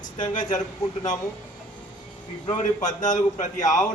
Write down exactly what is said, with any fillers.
ఖచ్చితంగా జరుపుకుంటున్నాము. ఫిబ్రవరి పద్నాలుగు ప్రతి ఆవు